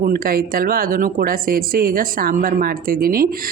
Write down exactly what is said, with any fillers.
ಉಣ್ಕಾಯಿ ಇತ್ತಲ್ವ ಅದನ್ನು ಕೂಡ ಸೇರಿಸಿ ಈಗ ಸಾಂಬಾರು ಮಾಡ್ತಿದ್ದೀನಿ.